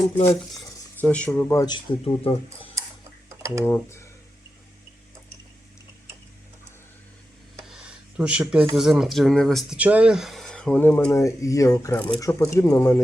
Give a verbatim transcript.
Комплект, це що ви бачите тут. От. Тут ще п'ять дозиметрів не вистачає, вони в мене є окремо. Якщо потрібно, в мене